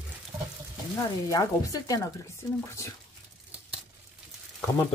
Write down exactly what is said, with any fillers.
옛날에 약 없을 때나 그렇게 쓰는 거죠. 간만